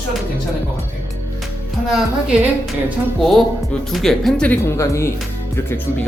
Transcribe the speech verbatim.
하셔도 괜찮을 것 같아요. 편안하게 예, 창고 요 두 개 팬트리 공간이 이렇게 준비가